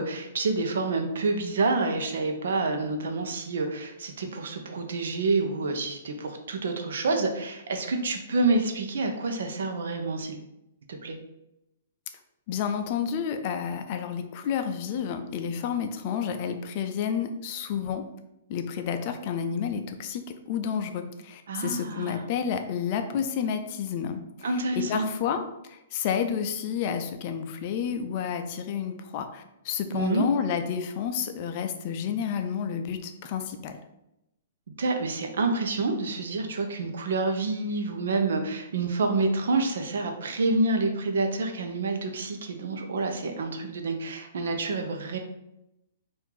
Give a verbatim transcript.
tu sais, des formes un peu bizarres et je savais pas, heu, notamment si, heu, c'était pour se protéger ou, heu, si c'était pour toute autre chose. Est-ce que tu peux m'expliquer à quoi ça sert vraiment, s'il te plaît? Bien entendu, heu, alors les couleurs vives et les formes étranges, elles préviennent souvent les prédateurs qu'un animal est toxique ou dangereux. C'est ce qu'on Ah! appelle l'aposématisme et Intéressant. parfois, ça aide aussi à se camoufler ou à attirer une proie. Mmh. Cependant, la défense reste généralement le but principal. Da mais c'est impressionnant de se dire, tu vois, qu'une couleur vive ou même, heu, une forme étrange, ça sert à prévenir les prédateurs qu'un animal toxique est dangereux. Oh là, c'est un truc de dingue. La nature est vraiment